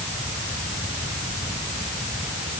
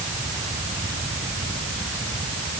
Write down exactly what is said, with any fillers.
(no speech)